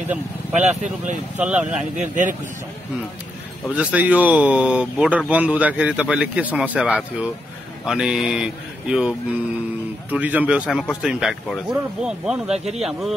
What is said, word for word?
एकदम पहिला जस्तै रूपले चल्ला भनेर हामी धेरै खुसी छौँ। अब जस्तै यो बोर्डर बन्द हुँदाखेरि तपाईँले के समस्या भएको थियो अनि यो टुरिज्म व्यवसायमा कस्तो इम्प्याक्ट पर्यो? बोर्डर बन्द हुँदाखेरि हाम्रो